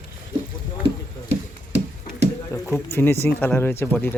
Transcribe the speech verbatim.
তো খুব finishing colour হয়েছে বডিটা।